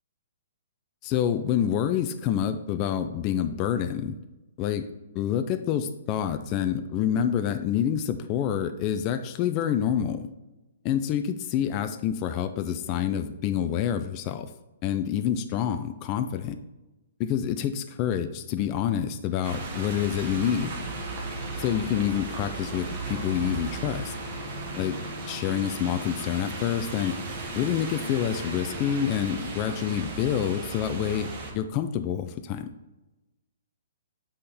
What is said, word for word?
So, when worries come up about being a burden, like look at those thoughts and remember that needing support is actually very normal. And so you could see asking for help as a sign of being aware of yourself and even strong, confident, because it takes courage to be honest about what it is that you need. So you can even practice with people you even trust, like sharing a small concern at first and really make it feel less risky and gradually build so that way you're comfortable over time.